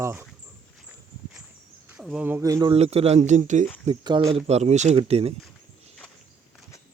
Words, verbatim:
ആ അപ്പോൾ നമുക്ക് ഇതിൻ്റെ ഉള്ളിലേക്ക് ഒരു അഞ്ച് മിനിറ്റ് നിൽക്കാനുള്ളൊരു പെർമിഷൻ കിട്ടീന്.